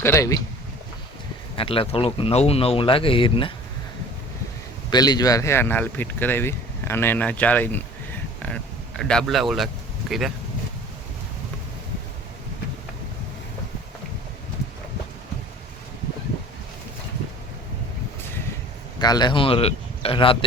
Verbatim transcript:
કરાવી એટલે થોડુંક નવું નવું લાગે હીરને. પહેલી જ વાર છે આ નાલ ફિટ કરાવી અને એના ચારે ડાબલા ઓલા કર્યા. કાલે હું રાતે